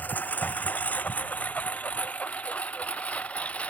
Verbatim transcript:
(no speech)